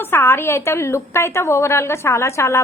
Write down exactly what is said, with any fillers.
sorry అయితే look అయితే overall గా చాలా చాలా